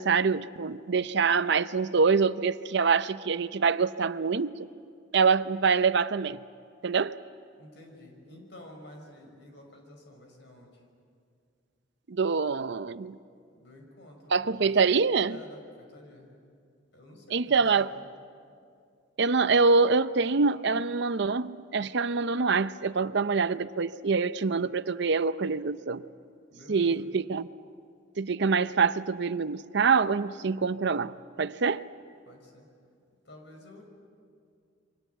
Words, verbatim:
necessário, tipo, deixar mais uns dois ou três que ela acha que a gente vai gostar muito, ela vai levar também, entendeu? Entendi. Então, mas e, e localização vai ser onde? Do... Do encontro, A do nosso. É, confeitaria? da confeitaria. Eu não sei onde vai Então, ser, ela, não. eu, não, eu, eu tenho, ela me mandou, acho que ela me mandou no WhatsApp, eu posso dar uma olhada depois, e aí eu te mando pra tu ver a localização. Se Beleza. fica, se fica mais fácil tu vir me buscar ou a gente se encontra lá. Pode ser? Pode ser. Talvez eu